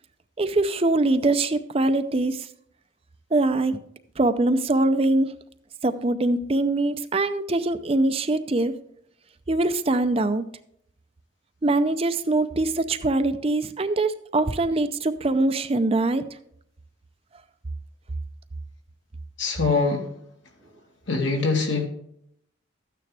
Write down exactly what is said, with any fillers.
If you show leadership qualities like problem solving, supporting teammates, and taking initiative, you will stand out. Managers notice such qualities and that often leads to promotion, right? So, leadership